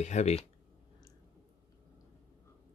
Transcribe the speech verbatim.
heavy.